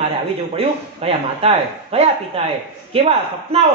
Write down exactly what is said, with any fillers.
મારે આવી જવું પડ્યું. કયા માતાએ કયા પિતાએ કેવા સપનાઓ